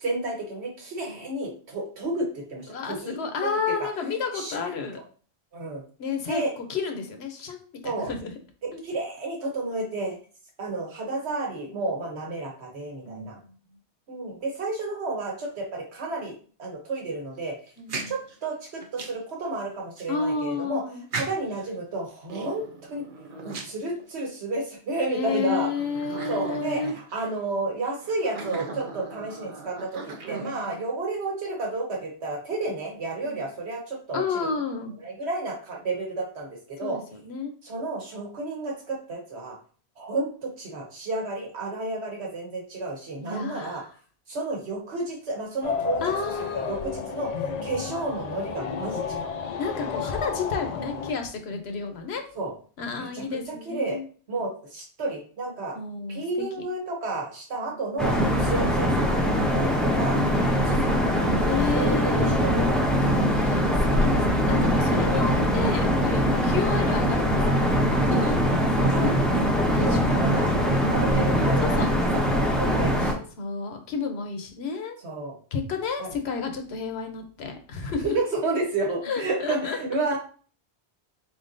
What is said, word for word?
全体的にね、綺麗にと研ぐって言ってました。わあ、すごい。ああ、なんか見たことある。うん、ね、最後こう切るんですよね、シャッみたいな。で、綺麗に整えて、あの肌触りもまあ滑らかでみたいな。うん、で、最初の方はちょっとやっぱりかなりあの研いでるので、ちょっとチクッとすることもあるかもしれないけれども、肌に馴染むと本当にツルツルすべすべみたいな。そうで、あの安いやつをちょっと試しに使った時って、まあ汚れが落ちるかどうかで言ったら手でねやるよりはそりゃちょっと落ちるぐらいなレベルだったんですけど、その職人が使ったやつは本当違う。仕上がり、洗い上がりが全然違うし、なんならその翌日、まあ、その当日とするか翌日の化粧のノリがまず違う。なんかこう肌自体もねケアしてくれてるようなね。そう。ああ、いいですね。めちゃくちゃ綺麗。もうしっとり。なんかピーリングとかした後の気分もいいしね。そう。結果ね、世界がちょっと平和になって。そうですよ。うわ。